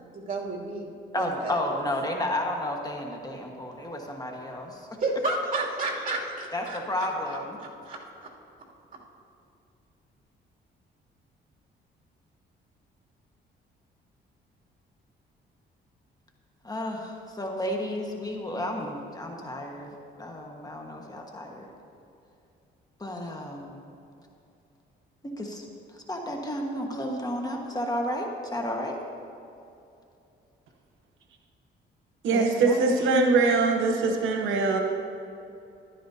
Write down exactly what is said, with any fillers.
to go with me. Oh, oh no, they not. I don't know if they in the damn pool. They with somebody else. That's the problem. Uh, so ladies, we will. I'm I'm tired. Um, I don't know if y'all tired, but um, I think it's it's about that time. We're gonna close it on up. Is that all right? Is that all right? Yes, this has been real. This has been real.